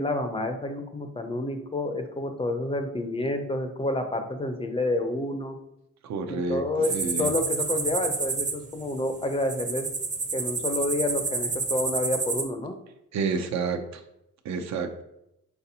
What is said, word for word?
La mamá es algo como tan único, es como todos esos sentimientos, es como la parte sensible de uno y todo, Correcto, y todo sí. lo que eso conlleva. Entonces eso es como uno agradecerles en un solo día lo que han hecho toda una vida por uno, ¿no? Exacto, exacto.